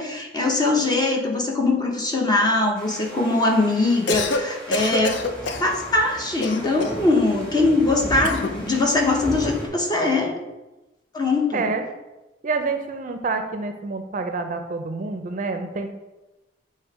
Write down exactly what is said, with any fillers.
É o seu jeito, você como profissional, você como amiga, eh, faz parte. Então, quem gostar de você gosta do jeito que você é. Pronto. É. E a gente não tá aqui nesse mundo para agradar todo mundo, né, não tem